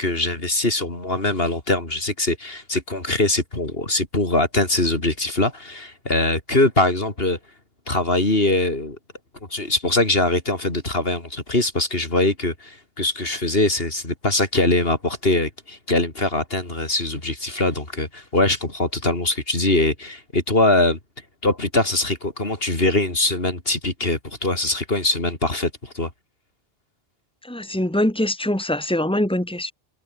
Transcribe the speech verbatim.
que j'investis sur moi-même à long terme, je sais que c'est c'est concret, c'est pour c'est pour atteindre ces objectifs-là, euh, que par exemple travailler. euh, continu- C'est pour ça que j'ai arrêté en fait de travailler en entreprise parce que je voyais que que ce que je faisais, c'est c'était pas ça qui allait m'apporter, euh, qui allait me faire atteindre ces objectifs-là. Donc euh, ouais, je comprends totalement ce que tu dis. Et et toi, euh, toi plus tard, ça serait quoi, comment tu verrais une semaine typique euh, pour toi? Ce serait quoi une semaine parfaite pour toi? Ah, c'est une bonne question, ça. C'est vraiment une bonne question.